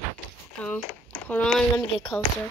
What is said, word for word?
Oh, hold on, let me get closer.